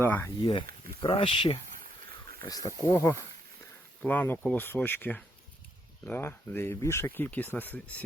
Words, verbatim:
Так, є і кращі. Ось такого плану колосочки, да, де є більша кількість насіння.